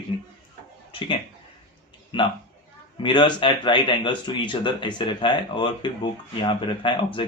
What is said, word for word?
ठीक है ना। Mirrors at right angles to each other ऐसे रखा है और फिर बुक यहाँ पे रखा है। ऑब्जेक्ट